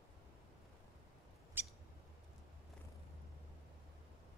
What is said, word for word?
(no speech)